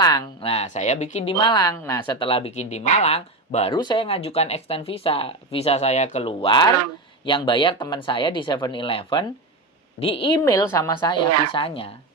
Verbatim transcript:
datang. Nah, saya bikin di Malang. Nah, setelah bikin di Malang, baru saya ngajukan extend visa. Visa saya keluar, yang bayar teman saya di seven eleven, di email sama saya visanya.